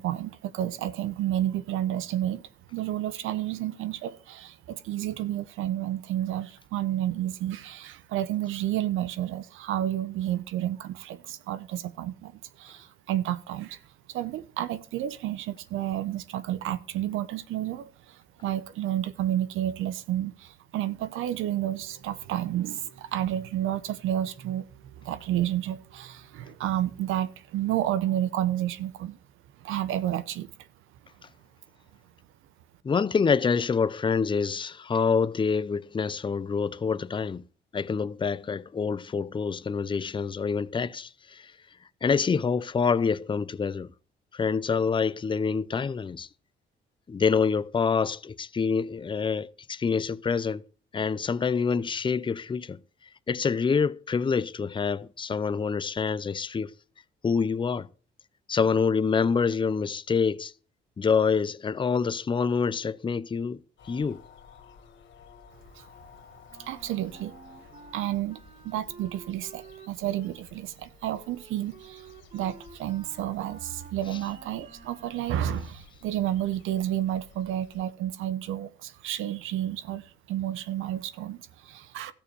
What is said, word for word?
point because I think many people underestimate the role of challenges in friendship. It's easy to be a friend when things are fun and easy, but I think the real measure is how you behave during conflicts or disappointments and tough times. So I've been I've experienced friendships where the struggle actually brought us closer, like learn to communicate, listen, and empathize during those tough times added lots of layers to that relationship um, that no ordinary conversation could have ever achieved. One thing I cherish about friends is how they witness our growth over the time. I can look back at old photos, conversations, or even texts, and I see how far we have come together. Friends are like living timelines. They know your past, experience, uh, experience your present, and sometimes even shape your future. It's a rare privilege to have someone who understands the history of who you are, someone who remembers your mistakes, joys, and all the small moments that make you you. Absolutely. And that's beautifully said. That's very beautifully said. I often feel that friends serve as living archives of our lives. They remember details we might forget, like inside jokes, shared dreams, or emotional milestones.